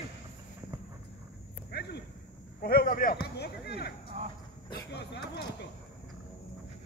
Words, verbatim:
Correu, Gabriel.